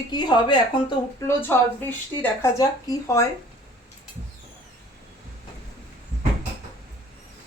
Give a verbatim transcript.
কি হবে এখন তো উঠলো ঝড় বৃষ্টি, দেখা যাক কি হয়।